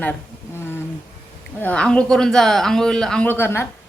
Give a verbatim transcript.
आंघोळ करून जा आंघोळ आंघोळ करणार